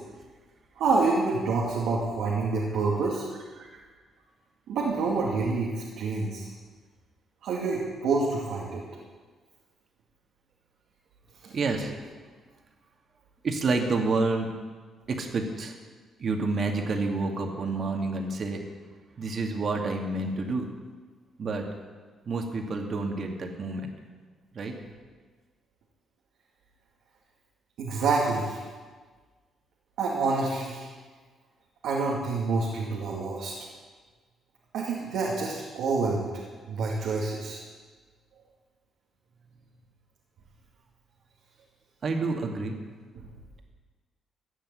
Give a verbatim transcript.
Ah, everyone talks about finding their purpose, but no one really explains how you're supposed to find it. Yes, it's like the world expects you to magically wake up one morning and say, "This is what I meant to do." But most people don't get that moment, right? Exactly. And honestly, I don't think most people are lost. I think they're just overwhelmed by choices. I do agree.